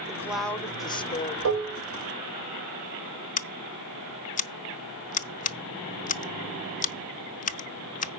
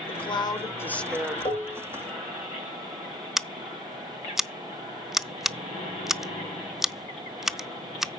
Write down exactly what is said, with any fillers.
The cloud despaired.